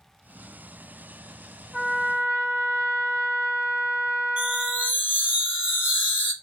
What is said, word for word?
(no speech)